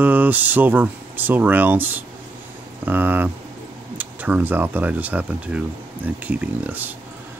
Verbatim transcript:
Uh, silver, silver ounce. Uh, turns out that I just happen to, in keeping this,